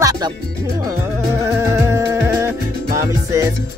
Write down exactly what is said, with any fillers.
Mommy says,